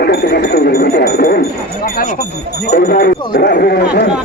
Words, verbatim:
Terima kasih.